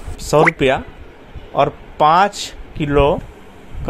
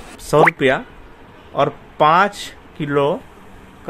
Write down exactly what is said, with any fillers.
सौ रुपया और पाँच किलो